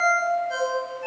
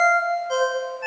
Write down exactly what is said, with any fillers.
(no speech)